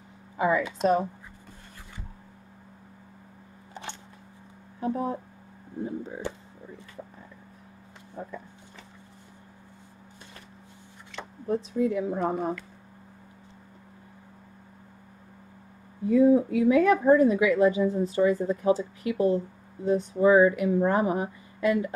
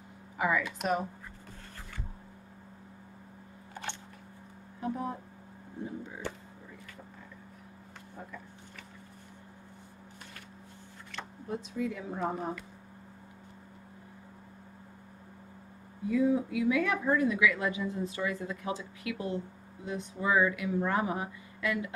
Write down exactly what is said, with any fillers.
Alright, so how about number forty-five? Okay. Let's read Imrama. You, you may have heard in the great legends and stories of the Celtic people this word Imrama, and